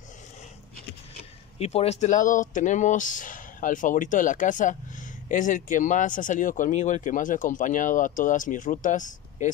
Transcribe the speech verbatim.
Y por este lado tenemos al favorito de la casa. Es el que más ha salido conmigo, el que más me ha acompañado a todas mis rutas.